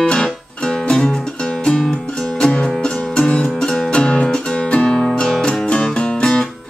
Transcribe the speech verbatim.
(no speech)